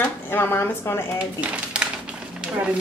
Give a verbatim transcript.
And my mom is going to add these.